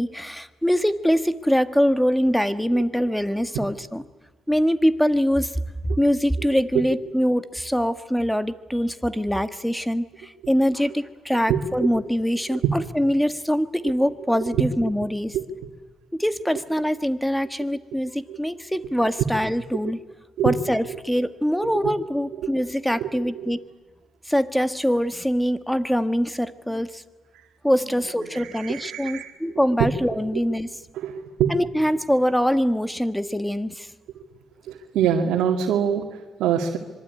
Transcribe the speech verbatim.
Music plays a critical role in daily mental wellness also. Many people use music to regulate mood, soft melodic tunes for relaxation, energetic track for motivation, or familiar song to evoke positive memories. This personalized interaction with music makes it versatile tool for self-care. Moreover, group music activity such as chores, singing, or drumming circles foster social connections, combat loneliness, and enhance overall emotion resilience. Yeah, and also uh, s-